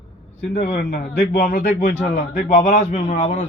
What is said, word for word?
চিন্তা করেন না, দেখবো আমরা, দেখবো ইনশাল্লাহ, দেখবো, আবার আসবে, আবার